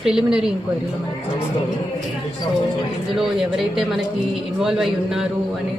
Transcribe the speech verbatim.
Preliminary ఎంక్వైరీలో మనకు తెలిసింది. సో ఇందులో ఎవరైతే మనకి ఇన్వాల్వ్ అయి ఉన్నారు అనే